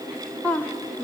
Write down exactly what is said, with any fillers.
Ah.